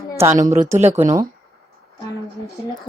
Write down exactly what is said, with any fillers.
తాను మృతులకును